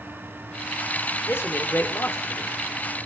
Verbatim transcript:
This will be a great loss for me.